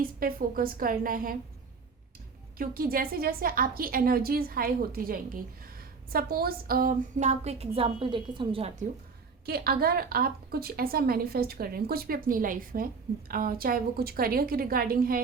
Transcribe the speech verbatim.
इस पे फोकस करना है, क्योंकि जैसे जैसे आपकी एनर्जीज हाई होती जाएंगी, सपोज मैं आपको एक एग्जांपल देके समझाती हूँ कि अगर आप कुछ ऐसा मैनिफेस्ट कर रहे हैं कुछ भी अपनी लाइफ में, uh, चाहे वो कुछ करियर के रिगार्डिंग है